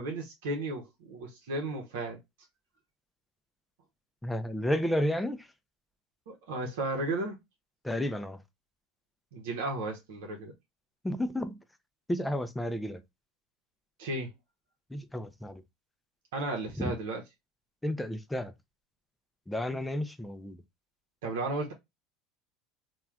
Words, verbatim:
ما بين سكيني و- وسليم وفات. الريجولر يعني اه اسمها الراجل تقريبا اه دي القهوة يا اسطى الراجل مفيش قهوه اسمها ريجولر. شي مفيش قهوه اسمها ريجولر. انا الفتها دلوقتي. انت الفتها ده انا انا مش موجوده. طب لو انا قلت